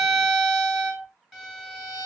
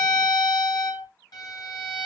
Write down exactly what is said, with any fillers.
(no speech)